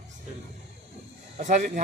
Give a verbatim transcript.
अच्छा